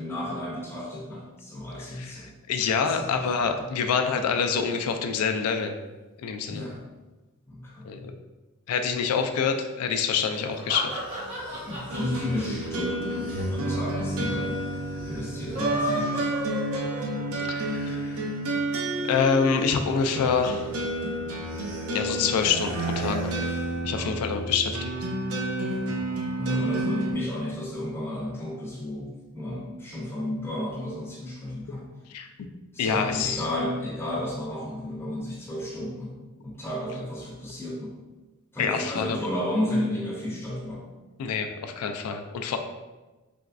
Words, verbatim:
Im Nachhinein betrachtet, ne? Ist immer alles so 'n bisschen Ja, bisschen aber wir waren halt alle so ungefähr auf demselben Level in dem Sinne. Ja, okay. Hätte ich nicht aufgehört, hätte ich's wahrscheinlich auch geschafft. Wie viele Stunden am Tag hast du da investiert in Musikgeschichte? Ähm, ich habe ungefähr, ja, so zwölf Stunden pro Tag mich auf jeden Fall damit beschäftigt. Okay. Aber das wundert mich auch nicht, dass du irgendwann mal an 'nem Punkt bist, wo man schon von Burnout oder Sonstigen sprechen kann. Ist ja Ja, eigentlich es egal egal, was man machen würde, wenn man sich zwölf Stunden am Tag auf etwas fokussiert, ne? Weil Ja, das vor allem. Drumherum findet nicht mehr viel statt, oder? Ne, auf keinen Fall. Und vor